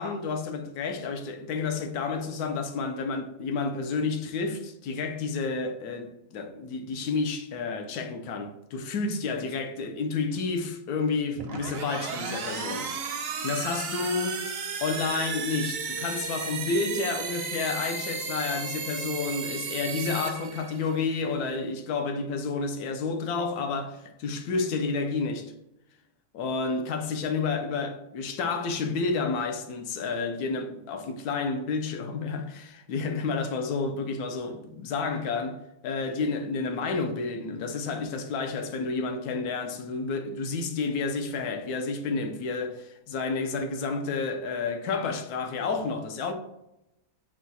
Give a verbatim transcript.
Du hast damit recht, aber ich denke, das hängt damit zusammen, dass man, wenn man jemanden persönlich trifft, direkt diese, äh, die, die Chemie äh, checken kann. Du fühlst ja direkt äh, intuitiv irgendwie ein bisschen Vibes von dieser Person. Und das hast du online nicht. Du kannst zwar vom Bild her ungefähr einschätzen, naja, diese Person ist eher diese Art von Kategorie oder ich glaube, die Person ist eher so drauf, aber du spürst ja die Energie nicht. Und kannst dich dann über, über statische Bilder meistens äh, dir ne, auf einem kleinen Bildschirm, ja, wenn man das mal so wirklich mal so sagen kann, äh, dir eine, eine Meinung bilden. Und das ist halt nicht das Gleiche, als wenn du jemanden kennenlernst. Du, du siehst den, wie er sich verhält, wie er sich benimmt, wie er seine, seine gesamte äh, Körpersprache ja auch noch, das ist ja auch